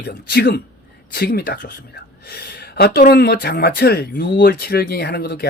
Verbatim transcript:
지금 지금이 딱 좋습니다. 아, 또는 뭐 장마철 유월 칠월경에 하는 것도